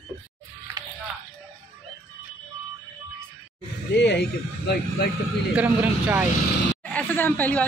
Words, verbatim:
गरम गरम चाय ऐसा तो हम पहली बार